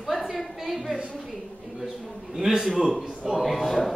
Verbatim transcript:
What's your favorite movie? English movie? English book. Oh.